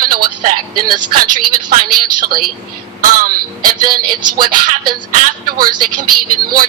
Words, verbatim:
domino effect in this country, even financially. Um, and then it's what happens afterwards that can be even more